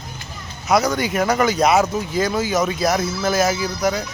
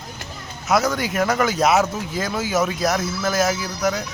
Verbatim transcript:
ಹಾಗಾದರೆ ಈ ಹೆಣಗಳು ಯಾರ್ದು ಏನು, ಅವ್ರಿಗೆ ಯಾರು ಹಿನ್ನೆಲೆ ಆಗಿರ್ತಾರೆ,